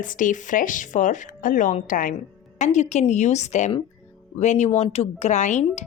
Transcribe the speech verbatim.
stay fresh for a long time. And you can use them when you want to grind